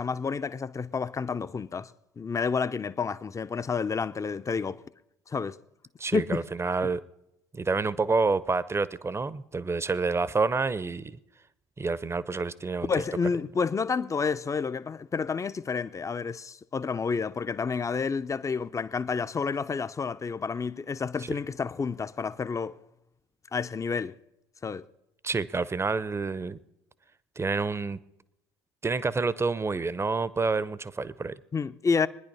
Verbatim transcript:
más bonita que esas tres pavas cantando juntas. Me da igual a quién me pongas, como si me pones a del delante, le, te digo, ¿sabes? Sí, que al final... Y también un poco patriótico, ¿no? Debe de ser de la zona y, y al final pues les tiene un pues, pues no tanto eso, ¿eh? Lo que pasa, pero también es diferente. A ver, es otra movida, porque también Adele, ya te digo, en plan, canta ella sola y lo hace ella sola, te digo. Para mí esas tres sí. tienen que estar juntas para hacerlo a ese nivel, ¿sabes? Sí, que al final tienen un... Tienen que hacerlo todo muy bien, no puede haber mucho fallo por ahí. Y